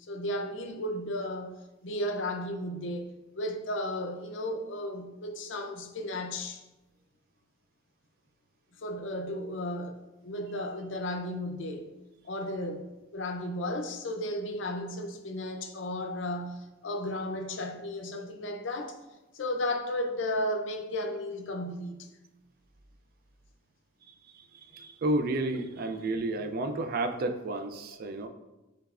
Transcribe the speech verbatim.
So their meal would uh, be a ragi mudde with uh, you know uh, with some spinach for uh, to uh, with the with the ragi mudde or the ragi balls. So they'll be having some spinach or uh, a groundnut chutney or something like that. So that would uh, make their meal complete. Oh, really? I'm really, I want to have that once, you know.